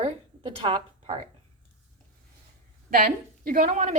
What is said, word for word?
the top part. Then you're going to want to